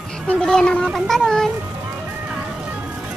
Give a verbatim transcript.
Ang bilihan ng mga pantalon.